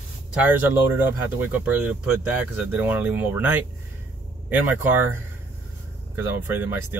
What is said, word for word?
Tires are loaded up. Had to wake up early to put that because I didn't want to leave them overnight in my car because I'm afraid they might steal